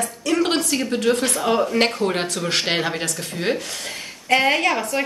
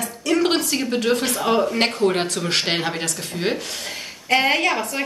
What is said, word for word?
Das inbrünstige Bedürfnis, auch Neckholder zu bestellen, habe ich das Gefühl. Äh, ja, was soll